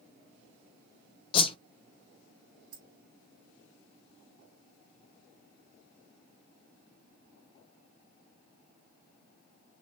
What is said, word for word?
(no speech)